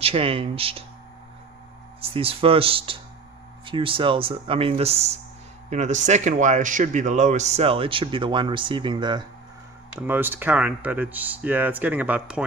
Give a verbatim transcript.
changed. It's these first few cells that, I mean this, you know, the second wire should be the lowest cell. It should be the one receiving the the most current, but it's, yeah, it's getting about zero point